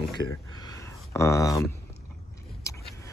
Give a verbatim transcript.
don't care. Um,